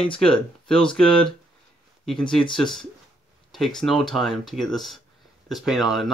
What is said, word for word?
It's good. Feels good. You can see it's just takes no time to get this this paint on.